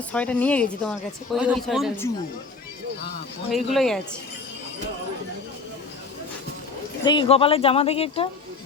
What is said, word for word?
ছয়টা নিয়ে গেছি তোমার কাছে, ওই ওই ছয়টা ওইগুলোই আছে। দেখি গোপালের জামা দেখি একটা।